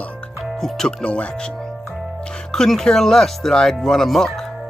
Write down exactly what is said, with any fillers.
who took no action. Couldn't care less that I'd run amok.